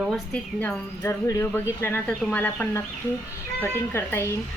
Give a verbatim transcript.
व्यवस्थित जर व्हिडिओ बघितला ना तर तुम्हाला पण नक्की कटिंग करता येईल.